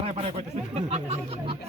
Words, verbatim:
পারে পারে কইতেছে